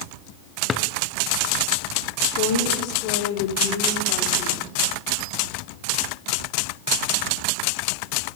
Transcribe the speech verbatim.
Going to school with you.